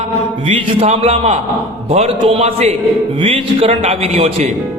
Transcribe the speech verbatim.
વીજ થાંભલામાં ભર ચોમાસે વીજ કરંટ આવી રહ્યો છે।